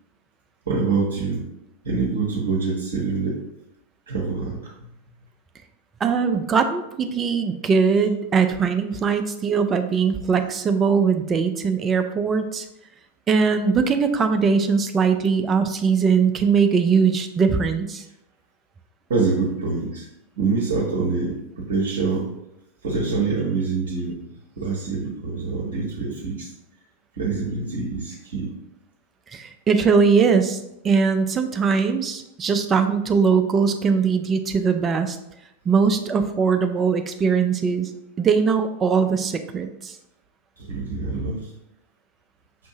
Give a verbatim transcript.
What about you? Any go-to budget saving the travel hack? I've gotten pretty good at finding flights deal by being flexible with dates and airports. And booking accommodations slightly off season can make a huge difference. That's a good point. We miss out on a potential, potentially amazing deal last year because our dates were fixed. Flexibility is key. It really is. And sometimes just talking to locals can lead you to the best, most affordable experiences. They know all the secrets. Security I love